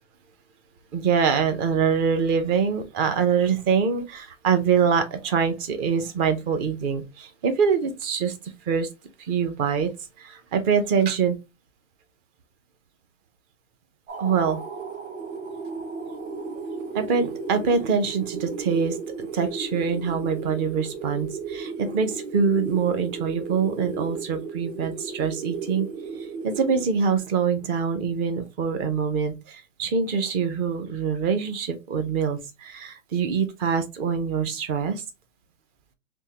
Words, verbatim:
Yeah, and another living, uh, another thing I've been la- trying to is mindful eating. Even if it's just the first few bites, I pay attention. Well, I pay I pay attention to the taste, texture, and how my body responds. It makes food more enjoyable and also prevents stress eating. It's amazing how slowing down, even for a moment, changes your whole relationship with meals. Do you eat fast when you're stressed?